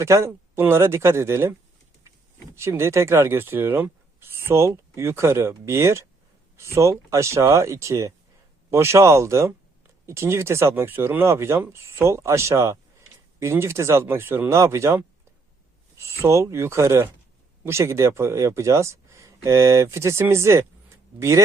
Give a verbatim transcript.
Bunlara dikkat edelim. Şimdi tekrar gösteriyorum. Sol yukarı bir, sol aşağı iki. Boşa aldım. İkinci vitese atmak istiyorum. Ne yapacağım? Sol aşağı. Birinci vitese atmak istiyorum. Ne yapacağım? Sol yukarı. Bu şekilde yap yapacağız. E, vitesimizi bire